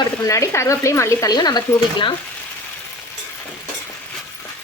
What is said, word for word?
அதுக்கு முன்னாடி கருவேப்பிலையும் மல்லித்தலையும் நம்ம தூவிக்கலாம்.